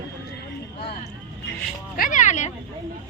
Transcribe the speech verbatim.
कधी आल्या?